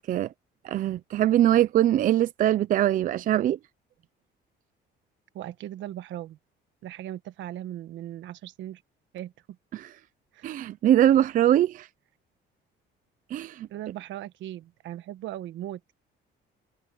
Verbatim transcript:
آه، تحبي ان هو يكون ايه الستايل بتاعه، يبقى شعبي؟ واكيد ده البحراوي، ده حاجه متفق عليها من من عشر سنين فاتوا. رضا البحراوي. رضا البحراوي اكيد انا بحبه قوي موت.